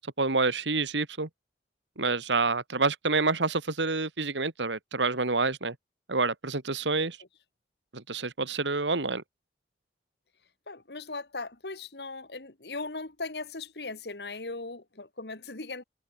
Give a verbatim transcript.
só pode uma hora X, Y, mas há trabalhos que também é mais fácil fazer, eh, fisicamente, tá a ver, trabalhos manuais, né. Agora apresentações apresentações pode ser, eh, online. Pá, mas lá está, pois não, eu não tenho essa experiência, não é? Eu, como eu te digo